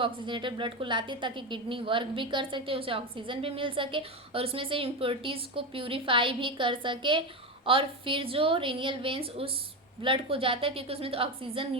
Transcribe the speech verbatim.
Oxygenated blood को लाती है ताकि किडनी वर्क भी कर सके, उसे ऑक्सीजन भी मिल सके और उसमें से इम्प्योरिटीज़ को प्यूरिफाई भी कर सके। और फिर जो रीनियल वेंस उस ब्लड को जाता है, क्योंकि उसमें तो ऑक्सीजन